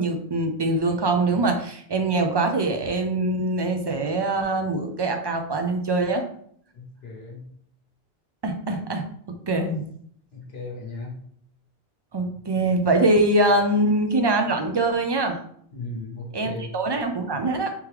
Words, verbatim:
nhiều tiền lương không. Nếu mà em nghèo quá thì em em sẽ ờ, mượn cái account của anh em chơi á. Ok. Ok. Ok vậy nha. Ok, vậy thì um, khi nào anh rảnh chơi nhá. Ừ, ok. Em thì tối nay em cũng rảnh hết á.